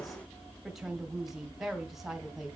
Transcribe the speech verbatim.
returned the woozy very decidedly.